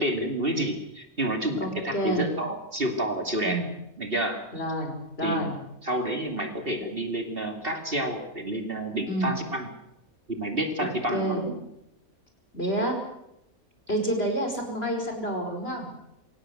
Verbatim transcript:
tên đến núi gì, nhưng nói chung là cái thằng kia rất to, siêu to và siêu đẹp, được chưa? Rồi, thì rồi. Sau đấy thì mày có thể là đi lên uh, cáp treo để lên uh, đỉnh ừ. Phan Xipang. Thì mày biết Phan Xipang okay. không? Biết. Ê, trên đấy là săn mây, săn đò đúng không?